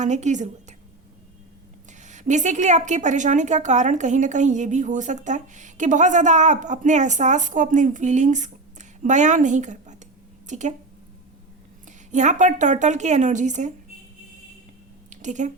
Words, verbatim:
आने की ज़रूरत है। बेसिकली आपकी परेशानी का कारण कहीं ना कहीं ये भी हो सकता है कि बहुत ज़्यादा आप अपने एहसास को, अपने फीलिंग्स बयान नहीं कर पाते। ठीक है, यहाँ पर टर्टल की एनर्जीज है। ठीक है,